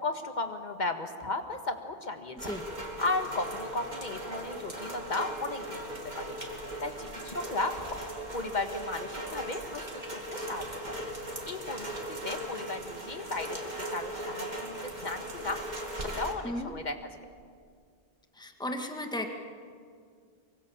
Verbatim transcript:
কষ্ট কমানোর ব্যবস্থা বা সাপোর্ট চালিয়ে জি। যায়। আর কখনো কখনো এই ধরনের জটিলতা অনেক দিন করতে পারে। তাই চিকিৎসকরা পরিবারকে মানসিকভাবে প্রস্তুত করতে সাহায্য করে। এই পরিস্থিতিতে পরিবার নিজেই বাইরে থেকে কারোর সাহায্য নিতে চান কিনা সেটাও অনেক হুম। সময় দেখা যায়। অনেক সময় দেখ